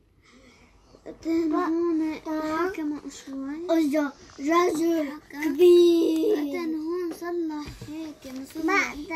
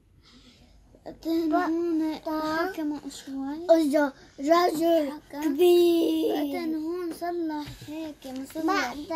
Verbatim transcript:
هون حكموا شوي. إذا رجل كبير. بعدين هون صلح هيك مصلح.